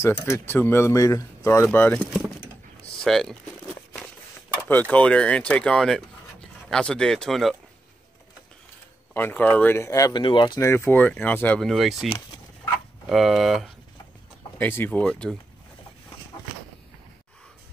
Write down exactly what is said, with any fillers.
It's a fifty-two millimeter throttle body, satin. I put a cold air intake on it. I also did a tune up on the car already. I have a new alternator for it, and I also have a new A C, uh, A C for it too.